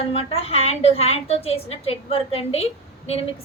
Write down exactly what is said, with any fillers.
అన్నమాట. Hand hand తో చేసిన థ్రెడ్ వర్క్ అండి. నేను మీకు